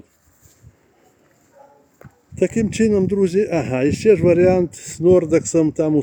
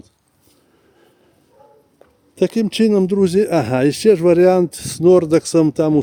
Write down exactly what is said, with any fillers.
Таким чином, друзі, ага, і ще ж варіант з Нордексом, там